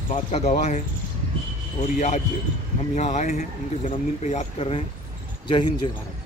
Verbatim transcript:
बात का गवाह है और ये आज हम यहाँ आए हैं उनके जन्मदिन पे याद कर रहे हैं। जय हिंद, जय भारत।